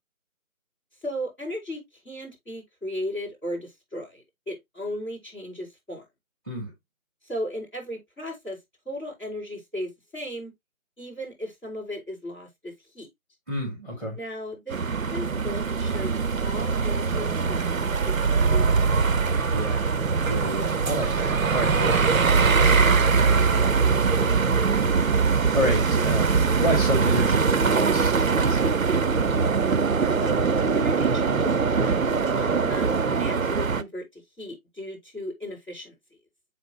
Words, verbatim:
So, energy can't be created or destroyed, it only changes form. Mm, So, in every process, total energy stays the same, even if some of it is lost as heat. mm, okay. Now, this principle ensures all energy in the system is always equal. Right, right. So all that's great. All right. Well, all right. Um, why is some energy lost instead of gained? Energy changes form because it can't naturally convert to heat due to inefficiencies.